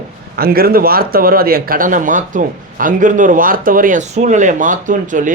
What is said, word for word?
அங்கேருந்து வார்த்தை வரும், அது என் கடனை மாற்றும். அங்கேருந்து ஒரு வார்த்தை வரும், என் சூழ்நிலையை மாற்றும்னு சொல்லி